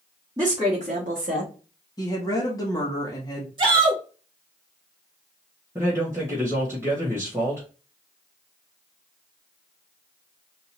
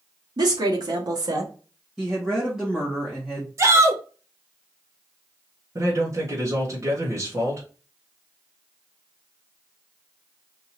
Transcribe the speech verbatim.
This great example said, he had read of the murder and had... No! But I don't think it is altogether his fault.